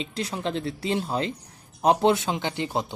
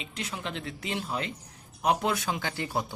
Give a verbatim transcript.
একটি সংখ্যা যদি তিন হয় অপর সংখ্যাটি কত?